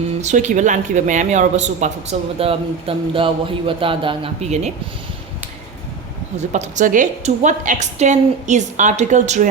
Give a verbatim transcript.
सोइखिबा लानखिबा मयाम यावरबसु पाथोकचबदा तमदा wahi watada ngapigani hoje pathokjage to what extent is article three